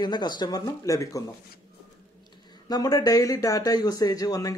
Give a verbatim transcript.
കസ്റ്റമറിനും ലഭിക്കുന്നു. നമ്മുടെ daily data usage ഒന്നെങ്കിൽ